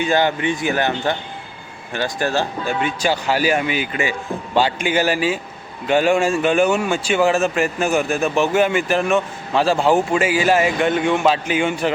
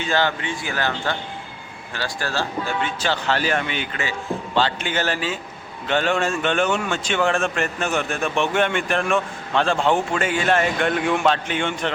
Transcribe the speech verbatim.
हा ब्रिज गेला आमचा रस्त्याचा. त्या ब्रिजच्या खाली आम्ही इकडे बाटली गलांनी गलवण्या गलवून मच्छी पकडायचा प्रयत्न करतोय. तर बघूया मित्रांनो, माझा भाऊ पुढे गेला आहे गल घेऊन बाटली घेऊन सगळं